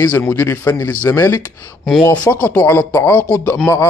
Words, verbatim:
المدير الفني للزمالك موافقته على التعاقد مع